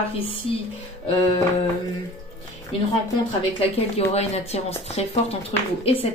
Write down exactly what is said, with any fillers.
Ici, euh, une rencontre avec laquelle il y aura une attirance très forte entre vous et cette